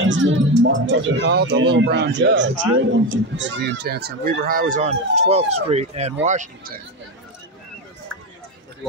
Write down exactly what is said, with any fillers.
what they call the Little Brown Jug. This is the intense. And Weaver High was on twelfth Street and Washington.